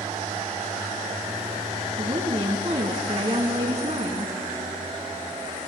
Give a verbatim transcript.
Would be important for a young lady's mind.